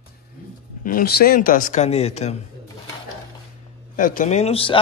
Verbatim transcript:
Não senta as canetas. Eu também não sei.